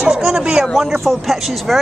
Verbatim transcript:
She's going to be a wonderful pet. She's very